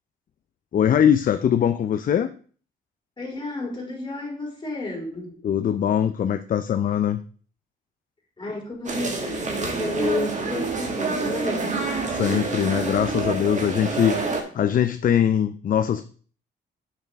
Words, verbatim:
Oi, Raíssa, tudo bom com você? Oi, Jean, tudo jóia e você? Tudo bom, como é que tá a semana? Ai, corrido, graças a Deus, tudo certo. E você? Sempre, né? Graças a Deus a gente, a gente tem nossas